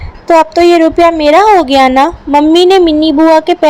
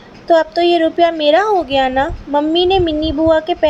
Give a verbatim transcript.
तो अब तो ये रुपया मेरा हो गया ना। मम्मी ने मिन्नी बुआ के